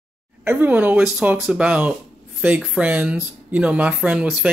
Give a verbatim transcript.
Everyone always talks about fake friends. You know, my friend was fake.